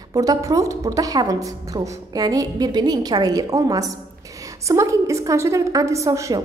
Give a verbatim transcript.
Burada proved, burada haven't proof. Yəni bir-birini inkar edir. Olmaz. Smoking is considered antisocial.